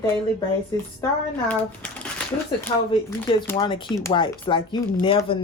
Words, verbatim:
daily basis. Starting off, due to COVID, you just want to keep wipes. Like, you never